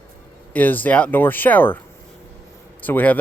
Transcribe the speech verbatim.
is the outdoor shower. So we have